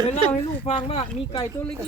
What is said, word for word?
ไปเล่าให้ลูกฟังว่ามีไก่ตัวเล็ก